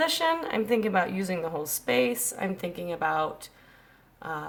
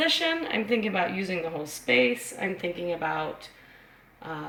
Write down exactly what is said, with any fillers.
I'm thinking about using the whole space. I'm thinking about uh,